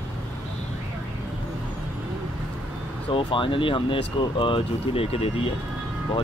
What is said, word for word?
So finally हमने इसको जूती लेके दे दी है।